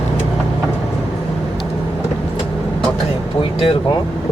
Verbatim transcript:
பக்கம் போயிட்டே இருக்கும்.